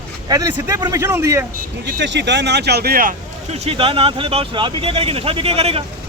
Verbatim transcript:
ਇਹਦੇ ਲਈ ਸਿੱਧੇ ਪਰਮਿਸ਼ਨ ਹੁੰਦੀ ਹੈ। ਜਿੱਥੇ ਸ਼ਹੀਦਾਂ ਦੇ ਨਾਂ ਚੱਲਦੇ ਆ, ਸ਼ਹੀਦਾਂ ਦੇ ਨਾਂ ਥੱਲੇ ਬਾਹਰ ਸ਼ਰਾਬ ਵੀ ਕੀ ਕਰੇਗੀ, ਨਸ਼ਾ ਵੀ ਕੀ ਕਰੇਗਾ।